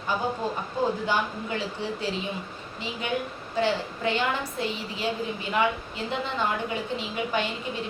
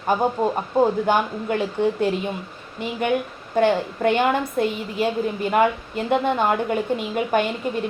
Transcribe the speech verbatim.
அவ்வப்போ அப்போதுதான் உங்களுக்கு தெரியும். நீங்கள் பிர பிரயாணம் செய்ய விரும்பினால் எந்தெந்த நாடுகளுக்கு நீங்கள் பயணிக்க விரும்பி